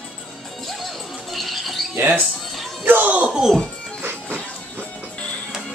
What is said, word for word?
Yes. No!